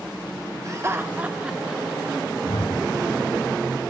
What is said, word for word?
(no speech)